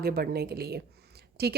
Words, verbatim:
आगे बढ़ने के लिए। ठीक है।